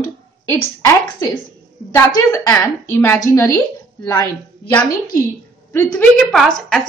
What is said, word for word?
its axis, that is an imaginary line। यानी कि पृथ्वी के पास ऐसी